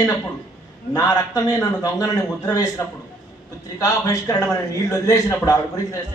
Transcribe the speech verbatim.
అయినప్పుడు నా రక్తమే నన్ను దొంగనని ముద్ర వేసినప్పుడు పుత్రికా బహిష్కరణం అనే నీళ్లు వదిలేసినప్పుడు ఆవిడ గురించి